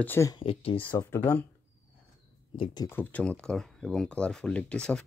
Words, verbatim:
হচ্ছে একটি সফট গান, দেখতে খুব চমৎকার এবং কালারফুল একটি সফট